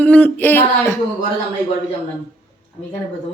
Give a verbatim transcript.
আমি গরবে যাম না, আমি এখানে